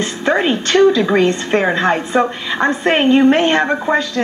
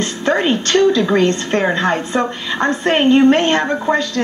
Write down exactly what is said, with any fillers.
thirty-two degrees Fahrenheit. So I'm saying you may have a question